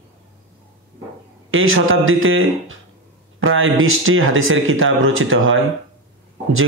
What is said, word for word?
এই শতাব্দীতে প্রায় বিশটি হাদিসের কিতাব রচিত হয়, যে